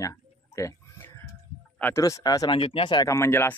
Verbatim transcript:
Ya, oke. Uh, terus uh, selanjutnya saya akan menjelaskan